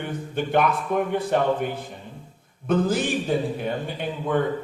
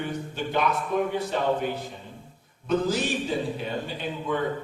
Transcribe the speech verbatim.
the gospel of your salvation, believed in him, and were